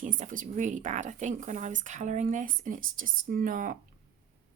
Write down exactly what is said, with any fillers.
and stuff was really bad, I think, when I was colouring this, and it's just not